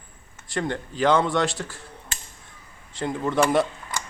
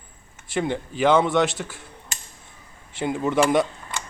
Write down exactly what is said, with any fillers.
Şimdi yağımızı açtık. Şimdi buradan da